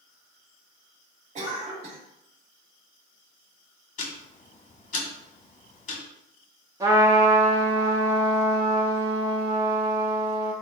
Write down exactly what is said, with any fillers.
Uh...